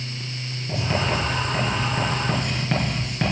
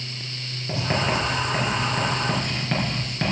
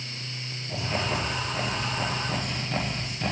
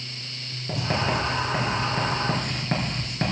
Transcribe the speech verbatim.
(no speech)